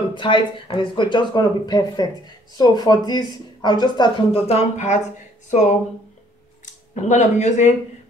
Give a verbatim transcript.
tight, and it's just going to be perfect. So for this, I'll just start from the down part. So I'm going to be using